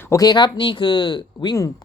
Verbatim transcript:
โอเคครับนี่คือวิ่ง